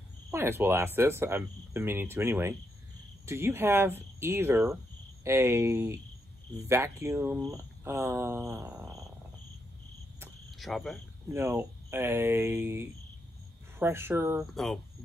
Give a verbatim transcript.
Might as well ask this. I've been meaning to anyway. Do you have either a vacuum... Uh, Shop vac? No, a pressure... Oh.